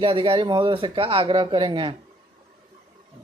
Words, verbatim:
जिलाधिकारी महोदय से का आग्रह करेंगे।